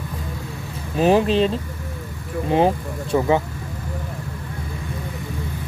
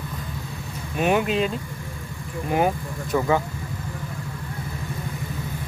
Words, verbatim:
मूंग की ये नहीं मूंग चोगा